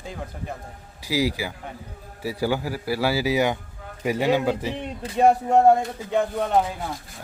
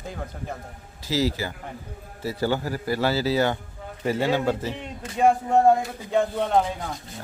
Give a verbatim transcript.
ਕਈ ਵਰਸਨ ਚੱਲਦਾ ਹੈ। ਠੀਕ ਆ ਹਾਂਜੀ। ਤੇ ਚਲੋ ਫਿਰ ਪਹਿਲਾਂ ਜਿਹੜੀ ਆ ਪਹਿਲੇ ਨੰਬਰ ਤੇ ਦੂਜਾ ਸੂਆ ਵਾਲੇ ਕੋ ਤੀਜਾ ਸੂਆ ਲਾਵੇਗਾ।